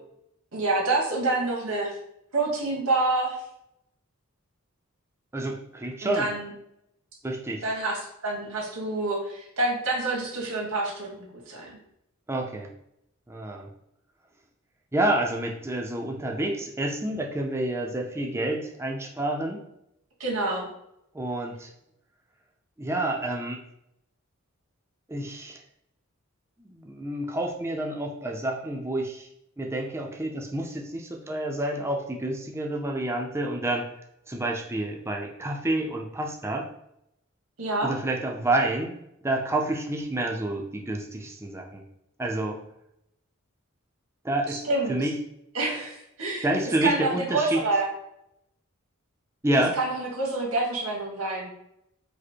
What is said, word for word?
Ja, das und dann noch eine Proteinbar. Also klingt Und schon dann, richtig. dann hast, dann hast du, dann, dann solltest du für ein paar Stunden gut sein. Okay. Ah. Ja, also mit äh, so unterwegs essen, da können wir ja sehr viel Geld einsparen. Genau. Und ja, ähm, ich kaufe mir dann auch bei Sachen, wo ich mir denke, okay, das muss jetzt nicht so teuer sein, auch die günstigere Variante. Und dann zum Beispiel bei Kaffee und Pasta oder Ja. vielleicht auch Wein, da kaufe ich nicht mehr so die günstigsten Sachen. Also da ist für Stimmt. mich, da ist für Es mich kann der noch eine Unterschied, größere, es ja, kann noch eine größere Geldverschwendung sein.